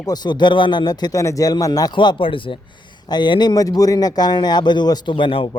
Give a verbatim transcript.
લોકો સુધરવાના નથી તો એને જેલમાં નાખવા પડશે. આ એની મજબૂરીને કારણે આ બધું વસ્તુ બનાવવું પડે.